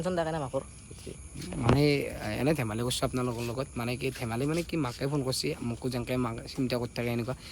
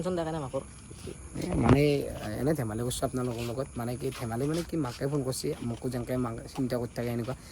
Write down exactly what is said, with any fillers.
থাকে না মাকৰ মানে এনে ধেমালি কৰিছোঁ আপোনালোকৰ লগত মানে কি ধেমালি মানে কি মাকে ফোন কৰিছে মোকো যেনেকৈ মাক চিন্তা কৰি থাকে এনেকুৱা